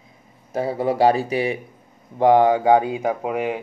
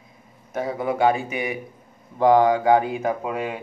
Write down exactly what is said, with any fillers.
দেখা গেলো গাড়িতে বা গাড়ি তারপরে